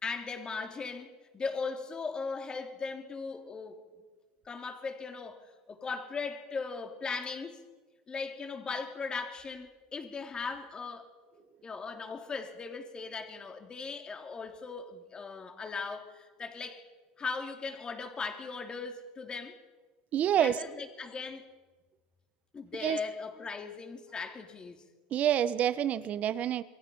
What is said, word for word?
and their margin. They also uh, help them to uh, come up with, you know uh, corporate uh, plannings, like, you know bulk production. If they have uh, you know, an office, they will say that, you know they uh, also uh, allow that, like, how you can order party orders to them. That Yes, is, like, again, yes, their uh, pricing strategies. yes, definitely, definitely.